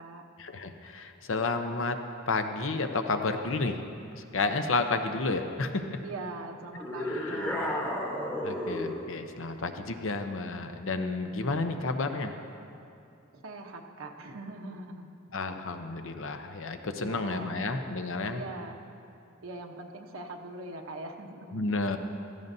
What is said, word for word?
Selamat pagi atau kabar dulu nih? Kayaknya selamat pagi dulu ya? Iya, selamat pagi, Kak. Oke oke, selamat pagi juga, Mbak. Dan gimana nih kabarnya? Sehat, Kak. Alhamdulillah, ya ikut seneng ya, Mbak, ya, dengarnya. Iya. Iya, yang penting sehat dulu ya, Kak, ya. Bener.